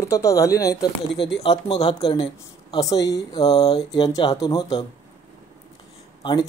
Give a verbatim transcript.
पूर्तता झाली नाही तर कधी कधी आत्मघात करणे असंही यांच्या हातून होतं आणि